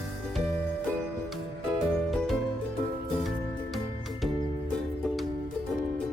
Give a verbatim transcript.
(no speech)